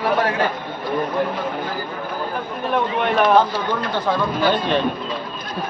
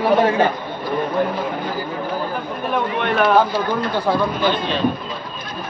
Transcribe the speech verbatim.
दोन मिनिटं साहेबांना